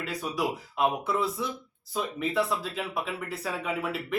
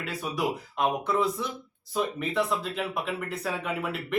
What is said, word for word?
days వద్దు, ఆ ఒక్కరోజు సో మిగతా సబ్జెక్టులను పక్కన పెట్టేసాను కానివ్వండి,